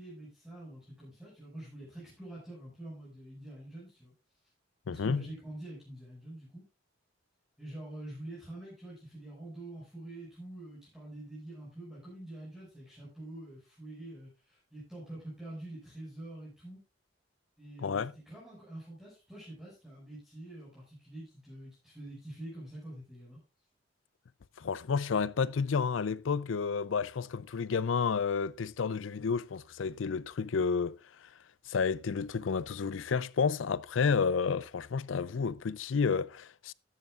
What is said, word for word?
médecin ou un truc comme ça, tu vois. Moi, je voulais être explorateur un peu en mode Indiana Jones, tu vois. Parce que mmh. j'ai grandi avec Indiana Jones, du coup. Et genre, euh, je voulais être un mec, tu vois, qui fait des randos en forêt et tout, euh, qui parle des délires un peu, bah, comme Indiana Jones, avec chapeau, euh, fouet, euh, les temples un peu perdus, les trésors et tout. Et euh, ouais. c'était grave un, un fantasme. Toi, je sais pas, c'était un métier en particulier qui te, qui te faisait kiffer comme ça quand t'étais gamin. Franchement, je saurais pas te dire, hein. À l'époque, euh, bah, je pense comme tous les gamins euh, testeurs de jeux vidéo, je pense que ça a été le truc, euh, ça a été le truc qu'on a tous voulu faire, je pense. Après, euh, franchement, je t'avoue, euh, petit, euh,